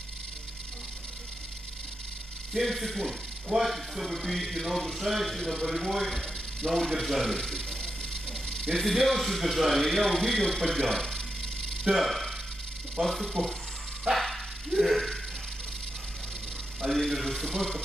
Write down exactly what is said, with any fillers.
семь секунд. Хватит, чтобы перейти на удушающий, на болевой, на удержание. Если делаешь удержание, я увидел, поднял. Так, поступок. Они между собой